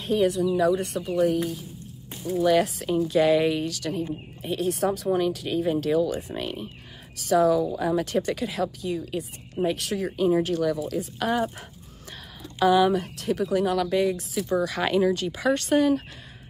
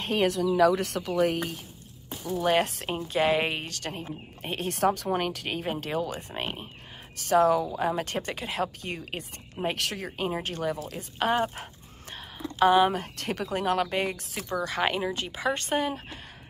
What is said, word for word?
he is noticeably less engaged, and he he stops wanting to even deal with me. So um, a tip that could help you is make sure your energy level is up. Um, typically not a big, super high energy person,